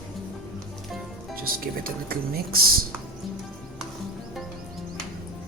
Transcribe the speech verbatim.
Just give it a little mix.